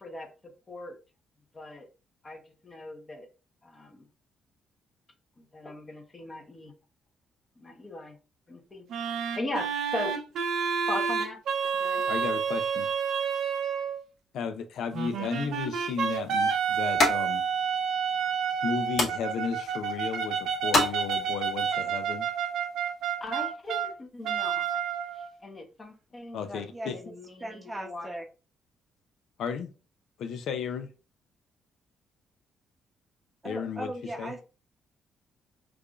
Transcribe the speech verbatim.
for that support, but I just know that um, that I'm going to see my E, my Eli. I'm going to see. And yeah, so thoughts on that? I got a question. Have Have you any of you seen that that um, movie Heaven Is For Real, with a four-year-old boy went to heaven? I have not, and it's something okay. that yes, it, it's fantastic. Artie, what did you say, Aaron? Aaron, oh, what did oh, you yeah, say? I,